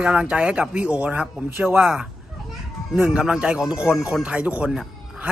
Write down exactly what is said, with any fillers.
กำลังใจให้กับพี่โอนะครับผมเชื่อว่าหนึ่งกำลังใจของทุกคนคนไทยทุกคนเนี่ย